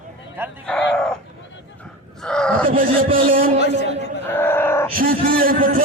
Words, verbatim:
आता पाहिजे आपल्याला शेती